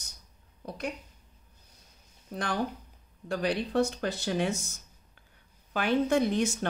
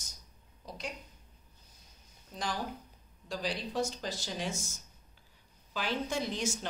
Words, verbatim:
Okay. Now the very first question is find the least number